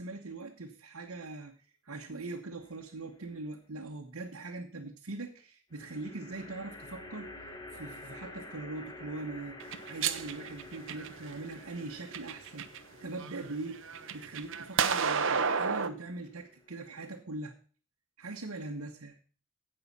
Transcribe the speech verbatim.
ملت الوقت في حاجه عشوائيه وكده وخلاص، اللي هو بتملي الوقت. لا، هو بجد حاجه انت بتفيدك، بتخليك ازاي تعرف تفكر في, في حتى في قراراتك، اللي هو انا عايز اعمل واحد اتنين تلاته، طب اعملها بأنهي شكل احسن، طب ابدا بايه. بتخليك تفكر وتحلل وتعمل تكتيك كده في حياتك كلها، حاجه شبه الهندسه يعني.